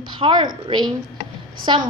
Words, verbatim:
Powering some